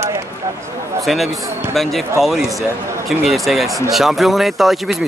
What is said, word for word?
Bu sene biz bence favoriyiz ya. Kim gelirse gelsin. Şampiyonluğun en iddialı ekibi biz miyiz?